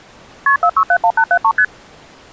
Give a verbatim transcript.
(no speech)